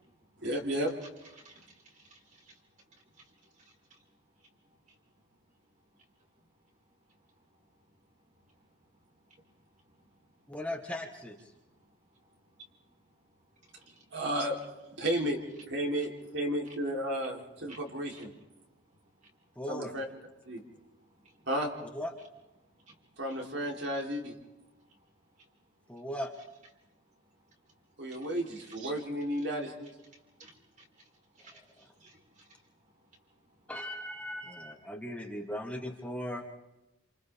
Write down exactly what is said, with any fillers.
Yep, yep. What are taxes? Uh, payment, payment, payment to the uh to the corporation. From the franchisee. Huh? For what? From the franchisee. For what? For your wages, for working in the United States. I'll give it to you, but I'm looking for